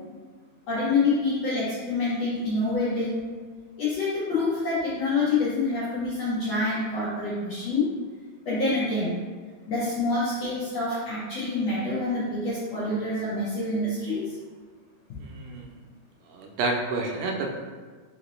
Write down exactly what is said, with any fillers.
ordinary people experimenting, innovating. It's like the proof that technology doesn't have to be some giant corporate machine. But then again, does small scale stuff actually matter when the biggest polluters are massive industries? Uh, that question, yeah, the